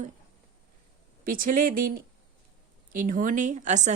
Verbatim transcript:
पिछले दिन इन्होंने असह